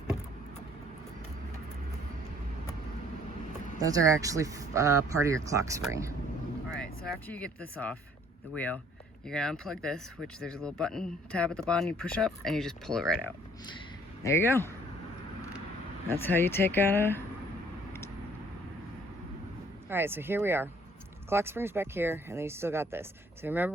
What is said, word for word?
Those are actually uh, part of your clock spring. All right, so after you get this off the wheel, you're gonna unplug this, which there's a little button tab at the bottom you push up and you just pull it right out. There you go. That's how you take out a... All right, so here we are. Clock spring's back here, and then you still got this. So remember